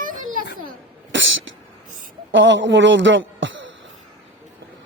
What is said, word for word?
Ah vuruldum.